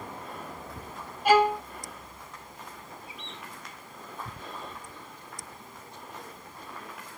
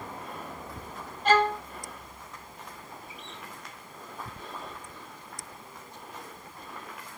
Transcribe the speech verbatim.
(no speech)